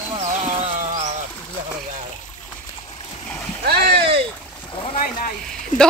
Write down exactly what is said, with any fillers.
Hey! Doon na, inay. Do.